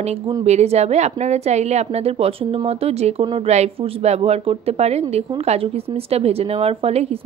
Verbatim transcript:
অনেক গুণ বেড়ে যাবে। আপনারা চাইলে আপনাদের পছন্দ মতো যে কোনো ড্রাই ফ্রুটস ব্যবহার করতে পারেন। দেখুন কাজু কিশমিশটা ভেজে নেওয়ার ফলে